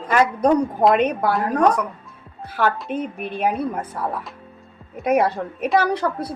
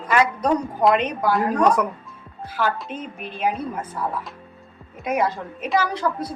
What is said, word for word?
একদম ঘরে বানানো খাঁটি বিরিয়ানি মশলা, এটাই আসল। এটা আমি সব কিছু